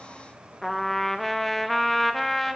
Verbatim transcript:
(no speech)